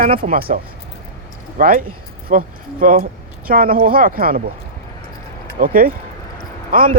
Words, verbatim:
stand up for myself, right? For, for trying to hold her accountable, okay? I'm the